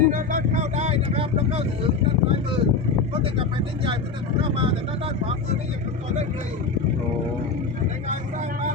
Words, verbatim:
ด้านเข้าได้นะครับแล้วก็ถึงด้านซ้ายมือก็จะกลับไปนิดใหญ่เพื่อจะเข้ามาแต่ด้านด้านขวามือนี่ยังเข้าได้เลยโอ้ในงานสร้างบ้าน